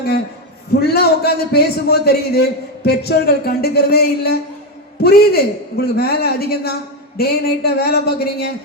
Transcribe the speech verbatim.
ஃபுல்லா உட்காந்து பேசும்போது தெரியுது பெற்றோர்கள் கண்டுக்கிறதே இல்லை. புரியுது உங்களுக்கு வேலை அதிகம் தான், டே நைட்டா வேலை பார்க்குறீங்க.